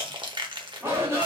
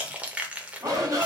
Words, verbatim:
(no speech)